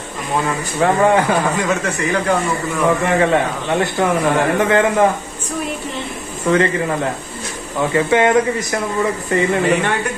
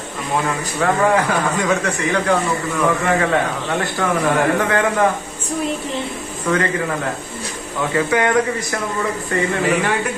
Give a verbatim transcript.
മോനാണ്. ഇവിടുത്തെ സെയിലൊക്കെ നോക്കുന്നത് നോക്കുന്നൊക്കെ നല്ല ഇഷ്ടമാണ്. എന്താ പേരെന്താ? സൂര്യകിരൺ അല്ലേ? ഓക്കെ. ഇപ്പൊ ഏതൊക്കെ വിഷയം നമ്മുടെ സെയിൽ? മെയിനായിട്ട്